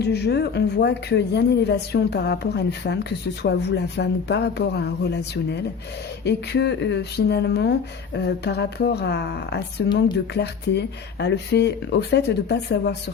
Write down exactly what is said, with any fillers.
Du jeu, on voit qu'il y a une élévation par rapport à une femme, que ce soit vous la femme ou par rapport à un relationnel, et que euh, finalement, euh, par rapport à, à ce manque de clarté, à le fait, au fait de ne pas savoir sur